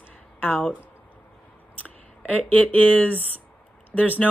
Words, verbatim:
out. It is, there's no